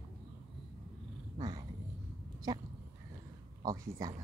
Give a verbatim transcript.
마르 짝 어휘잖아.